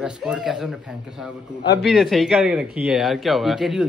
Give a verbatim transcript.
Squad कैसे उन्हें फेंक के सारा टूट। अभी ने सही करके रखी है यार, क्या हुआ तेरी